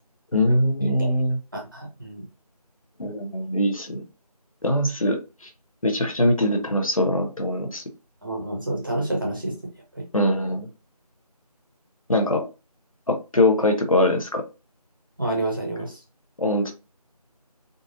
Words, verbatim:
うーん。あ、あ、うん。うん、いいっすね。ダンス、めちゃくちゃ見てて楽しそうだなって思います。ああ、そう、楽しいは楽しいですね、やっぱり。うん。なんか、発表会とかあるんですか？あ、ありますあります。あ、ほんと。